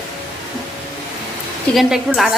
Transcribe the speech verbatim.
চিকেনটা একটু লাল